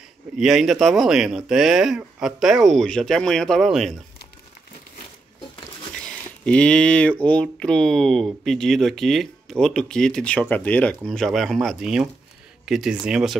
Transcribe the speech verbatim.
E ainda tá valendo. Até, até hoje. Até amanhã tá valendo. E outro pedido aqui. Outro kit de chocadeira. Como já vai arrumadinho. Kitzinho. Você